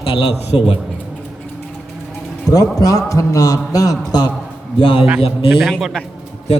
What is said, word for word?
แต่ละส่วนเพราะพระขนาดหน้าตักใหญ่อย่างนี้จะ